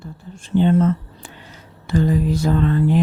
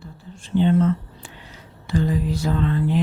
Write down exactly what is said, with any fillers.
To też nie ma. Telewizora nie